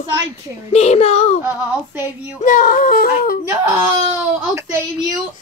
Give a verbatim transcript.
Side character. Nemo! Uh, I'll save you. No! I, no! I'll save you.